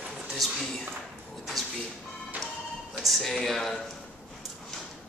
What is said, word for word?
What would this be? What would this be? Let's say, uh,